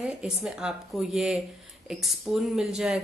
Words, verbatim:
इसमें आपको ये एक स्पून मिल जाएगा।